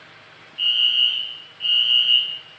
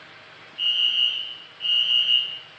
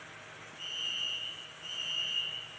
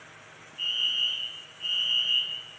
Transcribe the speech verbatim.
(no speech)